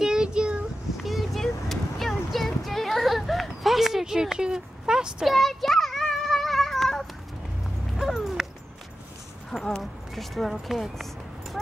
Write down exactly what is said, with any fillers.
Choo-choo, choo-choo, choo-choo. Faster, choo-choo, faster. Uh-oh, just the little kids.